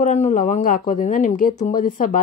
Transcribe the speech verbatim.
ಅವರನ್ನು ಲವಂಗ ಹಾಕೋದ್ರಿಂದ ನಿಮಗೆ ತುಂಬ ದಿವಸ